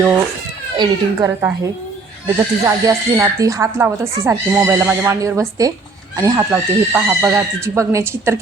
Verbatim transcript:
Video editing करत आहे. जर ती जागी असली ना ती हात लावत असते सारखी मोबाईलला, माझ्या मांडीवर बसते आणि हात लावते. हे पहा बघा तिची बघण्याची तर